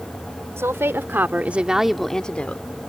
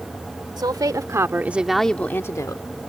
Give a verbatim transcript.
Sulfate of copper is a valuable antidote.